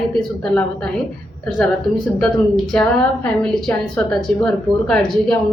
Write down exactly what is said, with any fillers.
ते सुद्धा लावत आहे. तर चला तुम्ही सुद्धा तुमच्या फॅमिलीची आणि स्वतःची भरपूर काळजी घ्या.